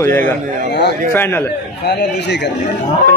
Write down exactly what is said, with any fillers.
हो जाएगा final final उसी कर